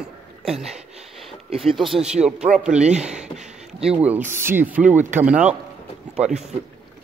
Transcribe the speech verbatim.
And if it doesn't seal properly, you will see fluid coming out. But if